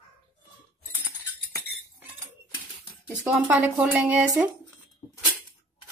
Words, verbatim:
इसको हम पहले खोल लेंगे ऐसे।